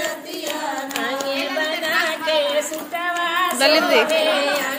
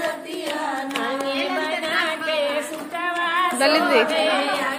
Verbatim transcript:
दलित